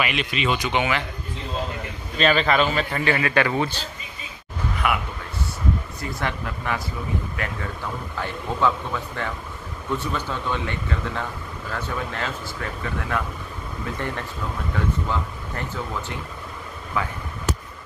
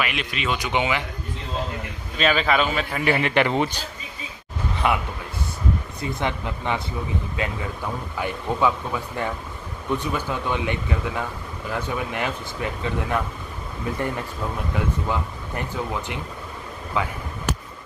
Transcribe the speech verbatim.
Finally free हो चुका हूँ मैं। तो यहाँ पे खा रहा हूँ मैं ठंडे ठंडे तरबूज। हाँ तो भाई इसी के साथ मैं अपना आज लोग प्लान करता हूँ। आई होप आपको पसंद आया। कुछ भी पसंद हो तो लाइक कर देना और यहाँ से अगर नया सब्सक्राइब कर देना। मिलता है नेक्स्ट व्लॉग में कल सुबह। Thanks for watching, bye.